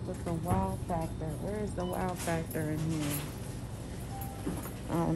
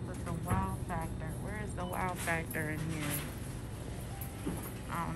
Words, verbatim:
What's the wow factor? Where is the wow factor in here? I don't